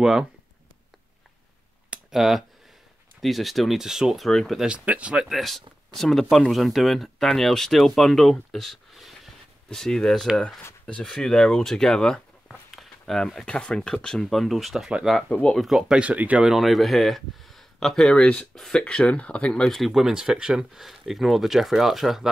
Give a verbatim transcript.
well. Uh, these I still need to sort through, but there's bits like this. Some of the bundles I'm doing. Danielle Steel bundle. There's, you see, there's a there's a few there all together. Um, a Catherine Cookson bundle, stuff like that. But what we've got basically going on over here, up here is fiction. I think mostly women's fiction. Ignore the Jeffrey Archer. That